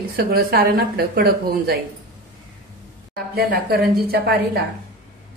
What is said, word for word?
सगळं सारण आपलं कडक होऊन जाईल। आपल्याला करंजीच्या पारीला